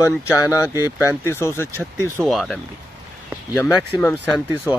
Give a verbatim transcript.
China के पैंतीस सौ से छत्तीस सौ आर एम बी या मैक्सिमम सैंतीस सौ